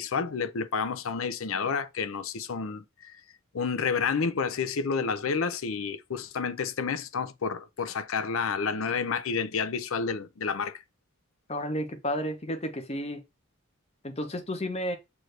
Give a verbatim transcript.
visual. Le, le pagamos a una diseñadora que nos hizo un, un rebranding, por así decirlo, de las velas, y justamente este mes estamos por, por sacar la, la nueva identidad visual de, de la marca. Órale, qué padre, fíjate que sí. Entonces tú sí me